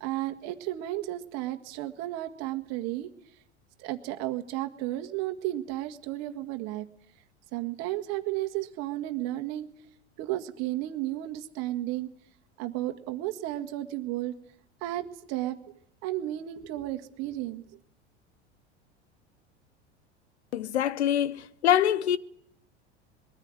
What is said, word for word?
And it reminds us that struggle are temporary uh, cha- uh, chapters, not the entire story of our life. Sometimes happiness is found in learning because gaining new understanding about ourselves or the world adds depth and meaning to our experience. Exactly. Learning keeps